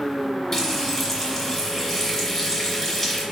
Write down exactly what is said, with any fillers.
(no speech)